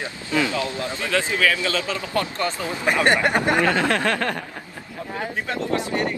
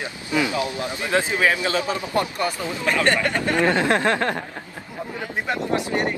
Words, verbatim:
Inshallah. See, that's the way I'm gonna learn the podcast with my outside. I'm gonna flip that over swearing.